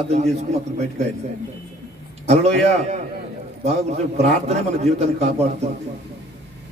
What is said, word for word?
ప్రార్థన చేసుకుని అతను బయటకు అయింది. హల్లెలూయా. బాగా గుర్తు, ప్రార్థనే మన జీవితాన్ని కాపాడుతుంది.